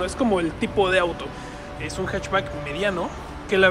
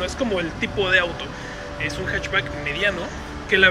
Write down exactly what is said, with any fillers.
Es como el tipo de auto. Es un hatchback mediano que la